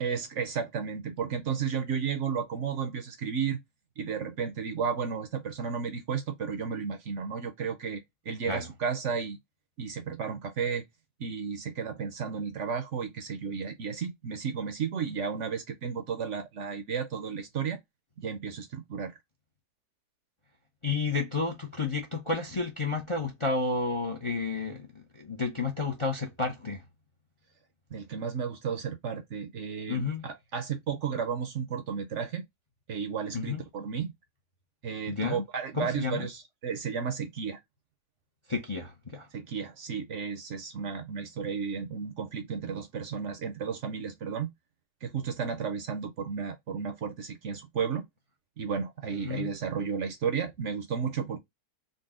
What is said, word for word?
Es exactamente, porque entonces yo, yo llego, lo acomodo, empiezo a escribir y de repente digo, ah, bueno, esta persona no me dijo esto, pero yo me lo imagino, ¿no? Yo creo que él llega a su Claro. casa y, y se prepara un café y se queda pensando en el trabajo y qué sé yo, y, a- y así me sigo, me sigo y ya una vez que tengo toda la, la idea, toda la historia, ya empiezo a estructurar. Y de todos tus proyectos, ¿cuál ha sido el que más te ha gustado, eh, del que más te ha gustado ser parte? Del que más me ha gustado ser parte. Eh, Ujú, a- hace poco grabamos un cortometraje, eh, igual ujú. escrito por mí. Eh, tuvo ¿Ya? va- ¿Cómo se varios, llama? varios, eh, se llama Sequía. Sequía, ya. Sequía, sí, es, es una, una historia y un conflicto entre dos personas, entre dos familias, perdón, que justo están atravesando por una, por una fuerte sequía en su pueblo. Y bueno, ahí, ahí Ujú. desarrolló la historia. Me gustó mucho